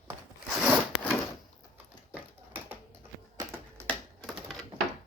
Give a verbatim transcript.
(no speech)